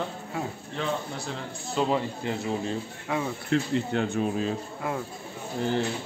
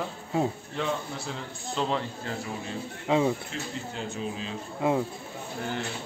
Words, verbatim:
Ha. Ya mesela soba ihtiyacı oluyor. Evet. Tüp ihtiyacı oluyor. Evet. Ee,